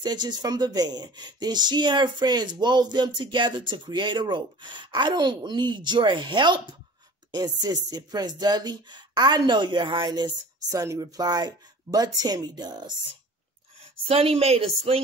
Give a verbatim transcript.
stitches from the van. Then she and her friends wove them together to create a rope. I don't need your help, insisted Prince Dudley. I know, Your Highness, Sunny replied, but Timmy does. Sunny made a sling